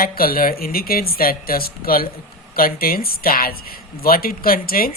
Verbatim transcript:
Black color indicates that the skull contains stars. What it contains?